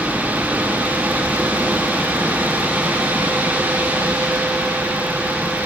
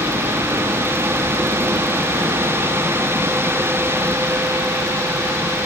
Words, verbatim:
(no speech)